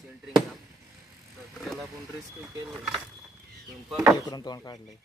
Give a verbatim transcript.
centering का त्याला पण रिस्क केलं पण पण काढले